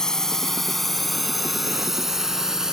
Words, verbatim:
(no speech)